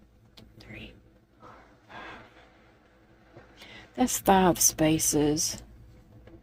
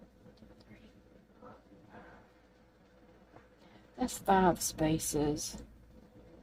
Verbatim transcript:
three. There's five spaces.